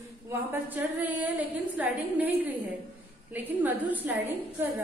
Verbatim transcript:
वहां पर चढ़ रही है लेकिन स्लाइडिंग नहीं की है, लेकिन मधुर स्लाइडिंग कर रहा है।